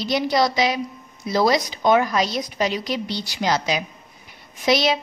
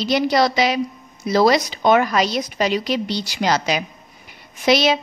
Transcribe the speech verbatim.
Median क्या होता है? लोएस्ट और हाईएस्ट वैल्यू के बीच में आता है, सही है।